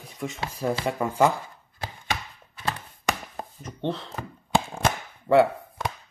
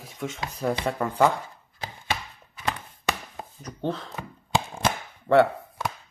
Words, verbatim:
qu'il faut que je fasse ça comme ça. Du coup, voilà.